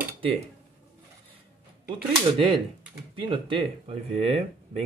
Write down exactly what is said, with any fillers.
T. O trilho dele, o pino T, vai ver, bem